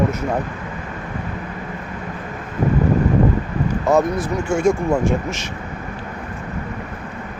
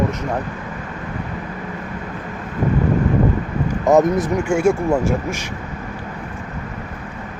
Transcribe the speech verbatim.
Orijinal. Abimiz bunu köyde kullanacakmış.